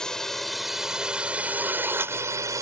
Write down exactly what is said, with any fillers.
(no speech)